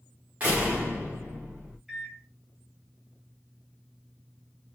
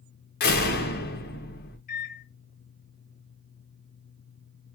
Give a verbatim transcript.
(no speech)